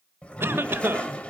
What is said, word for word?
(no speech)